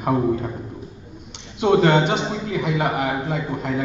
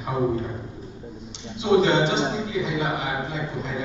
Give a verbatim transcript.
how we have to do it. So the, just quickly highlight, I'd like to highlight